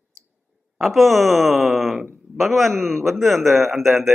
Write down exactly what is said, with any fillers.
அப்போ பகவான் வந்து அந்த அந்த அந்த